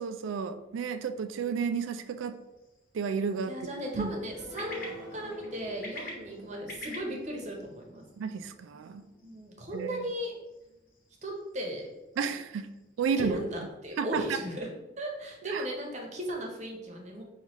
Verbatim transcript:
そうそう。ね、ちょっと中年に差し掛かってはいるがいや、って。じゃあね、多分ね、さんから見てよんに行くまですごいびっくりすると思います。マジっすか？うん、こんなにえー人って老いるの？いるんだっていう、老いる。でもね、なんかキザな雰囲気はね、も